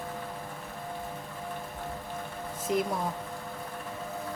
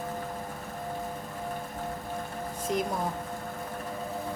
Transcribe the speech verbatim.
See more.